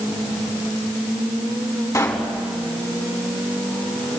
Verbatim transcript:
(no speech)